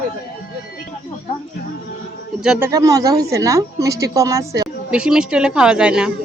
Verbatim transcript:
যতটা মজা হয়েছে না, মিষ্টি কম আছে, বেশি মিষ্টি হলে খাওয়া যায় না।